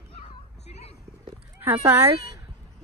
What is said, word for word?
High five.